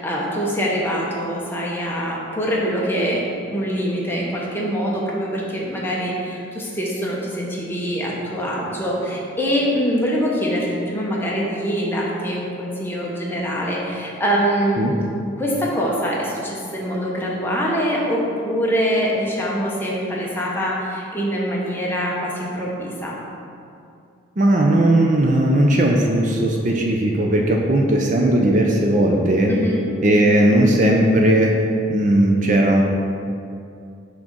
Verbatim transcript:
uhm, tu sei arrivato, sai, a porre quello che è un limite in qualche modo, proprio perché magari tu stesso non ti sentivi a tuo agio. E, mhmm, volevo chiederti, prima magari di darti un consiglio generale, uhm, Mh. questa cosa è successa in modo graduale oppure, diciamo, si è impalesata in maniera quasi improvvisa? Ma non non c'è un flusso specifico, perché appunto essendo diverse volte, Mh-mh. ehm, non sempre, mhmm, c'era